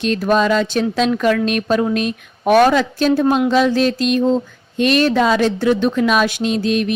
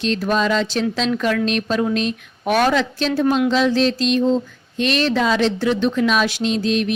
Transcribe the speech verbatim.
के द्वारा चिंतन करने पर उन्हें और अत्यंत मंगल देती हो। हे दारिद्र दुख नाशनी देवी,